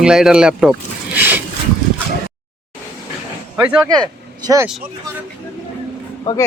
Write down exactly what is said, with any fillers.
Lighter laptop হয়েছে। ওকে শেষ। ওকে